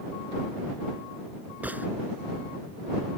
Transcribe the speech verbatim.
(no speech)